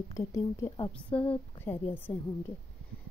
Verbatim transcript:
करती हूँ कि आप सब खैरियत से होंगे।